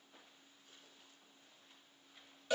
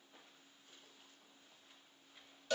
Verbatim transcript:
(no speech)